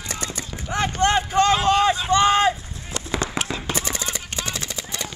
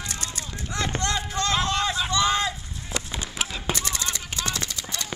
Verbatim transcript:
Back left, car wash, five!